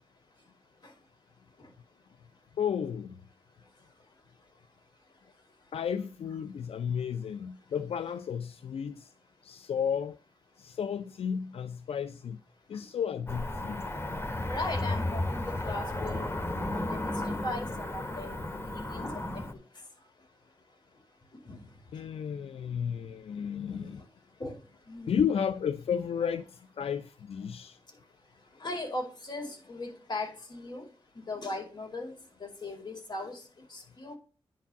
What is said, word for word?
Oh, Thai food is amazing. The balance of sweet, sour, salty, and spicy is so addictive. Right, I'm loving the class where they mystify some of the ingredients and techniques. Hmm. Do you have a favorite Thai dish? I obsessed with pad see ew, the white noodles, the savory sauce. It's pure